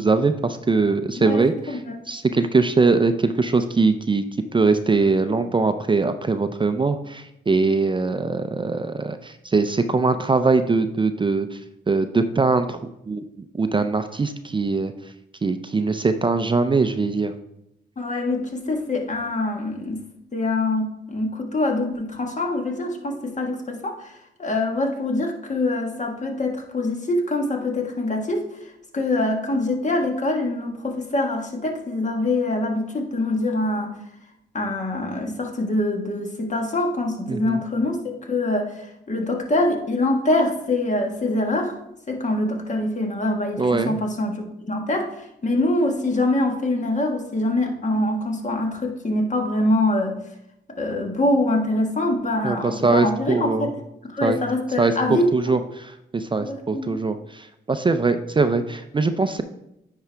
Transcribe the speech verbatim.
vous avez parce que c'est Ouais, vrai, exact. c'est quelque, cha- quelque chose qui, qui, qui peut rester longtemps après, après votre mort. Et euh, c'est, c'est comme un travail de, de, de, euh, de peintre ou, ou d'un artiste qui, euh, qui, qui ne s'éteint jamais, je vais dire. Ouais, mais tu sais, c'est un, c'est un, un couteau à double tranchant, je veux dire, je pense que c'est ça l'expression. Euh, ouais, pour dire que euh, ça peut être positif comme ça peut être négatif. Parce que euh, quand j'étais à l'école, nos professeurs architectes, ils avaient euh, l'habitude de nous dire un, un- une sorte de, de citation qu'on se disait Mhm. entre nous, c'est que euh, le docteur, il enterre ses, euh, ses erreurs. C'est quand le docteur il fait une erreur, bah, il tue son Ouais, patient, du coup, il l'enterre. Mais nous, si jamais on fait une erreur ou si jamais on conçoit un truc qui n'est pas vraiment euh, euh, beau ou intéressant, ouais, bah, bah, on ça va reste l'enterrer pour, en euh, fait. ça Ouais, ça reste, reste ça reste à pour vie. toujours. Et ça reste pour toujours. Bah, c'est vrai, c'est vrai. Mais je pense